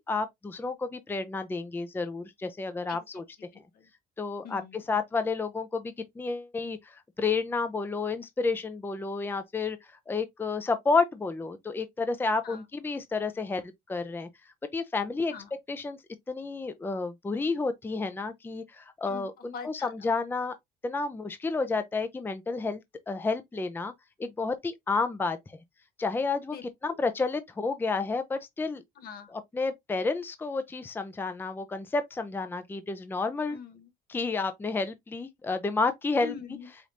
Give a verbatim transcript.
आप दूसरों को भी प्रेरणा देंगे ज़रूर, जैसे अगर आप एग्ज़ैक्टली, सोचते हैं, बिल्कुल। तो आपके हुँ, साथ वाले लोगों को भी कितनी ही प्रेरणा बोलो, इंस्पिरेशन बोलो या फिर एक सपोर्ट बोलो, तो एक तरह से आप हाँ, उनकी भी इस तरह से हेल्प कर रहे हैं। बट ये फैमिली हाँ। एक्सपेक्टेशंस इतनी अ, बुरी होती है ना कि अ, हुँ, उनको बहुत ज़्यादा। समझाना इतना मुश्किल हो जाता है कि मेंटल हेल्थ हेल्प लेना एक बहुत ही आम बात है। चाहे आज वो कितना बिल्कुल, प्रचलित हो गया है, बट स्टिल हाँ। अपने पेरेंट्स को वो चीज़ समझाना, वो कंसेप्ट समझाना कि इट इज़ नॉर्मल हुँ, कि आपने हेल्प ली, अ, दिमाग की हेल्प ली, हुँ,